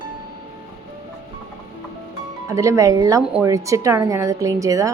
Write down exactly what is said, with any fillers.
അതിൽ വെള്ളം ഒഴിച്ചിട്ടാണ് ഞാനത് ക്ലീൻ ചെയ്തത്.